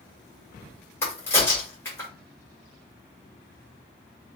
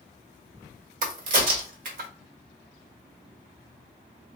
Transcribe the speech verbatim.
(no speech)